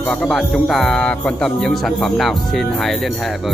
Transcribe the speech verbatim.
Và các bạn chúng ta quan tâm những sản phẩm nào xin hãy liên hệ với